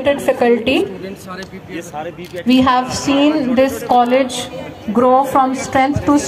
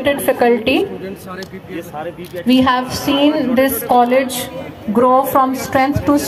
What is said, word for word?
faculty. We have seen this college grow from strength to strength.